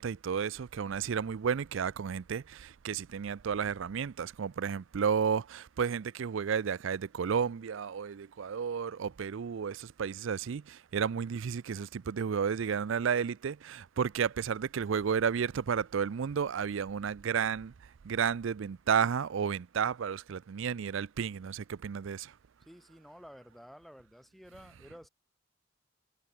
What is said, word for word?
y todo eso, que aún así era muy bueno y quedaba con gente que sí tenía todas las herramientas, como por ejemplo, pues gente que juega desde acá, desde Colombia, o desde Ecuador, o Perú, o estos países así. Era muy difícil que esos tipos de jugadores llegaran a la élite, porque a pesar de que el juego era abierto para todo el mundo, había una gran, gran desventaja, o ventaja para los que la tenían, y era el ping. No sé qué opinas de eso. Sí, sí, no, la verdad, la verdad sí era... era...